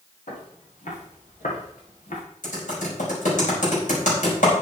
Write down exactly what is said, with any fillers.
(no speech)